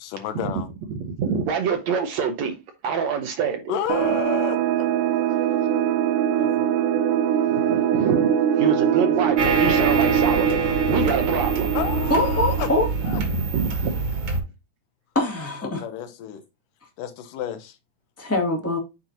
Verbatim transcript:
Simmer down. Why your throat so deep? I don't understand it. You was a good wife, but you sound like Solomon. We got a problem. Okay, that's it. That's the flesh. Terrible.